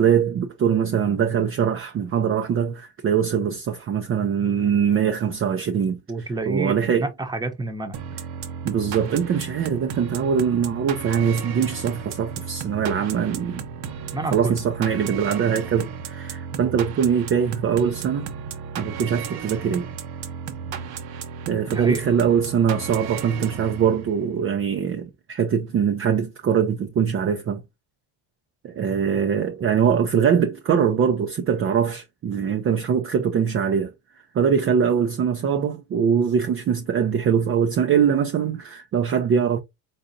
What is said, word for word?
تلاقي الدكتور مثلا دخل شرح محاضرة واحدة، تلاقيه وصل للصفحة مثلا مية وخمسة وعشرين. هو وتلاقيه لحق نقى حاجات من المنهج. بالظبط، انت مش عارف، ده انت متعود المعروف يعني تمشي صفحة صفحة في الثانوية العامة، منهج خلصنا كله. الصفحة نقلب اللي بعدها هكذا. فانت بتكون ايه تايه في أول سنة، ما بتكونش عارف انت تذاكر ايه. آه، دي فده حقيقة. بيخلي أول سنة صعبة، فأنت مش عارف برضو يعني حتة إن حد تتكرر دي متكونش عارفها. آه، يعني هو في الغالب بتتكرر برضه، بس انت بتعرفش يعني، انت مش حاطط خطة تمشي عليها. فده بيخلي أول سنة صعبة، وبيخليش ناس تأدي حلو في أول سنة، إلا مثلا لو حد يعرف